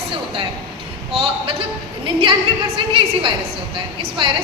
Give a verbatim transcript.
से होता है और मतलब निन्यानवे परसेंट ये इसी वायरस से होता है। इस वायरस